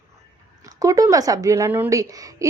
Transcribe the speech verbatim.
కుటుంబ సభ్యుల నుండి